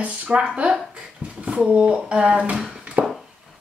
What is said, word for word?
a scrapbook for um,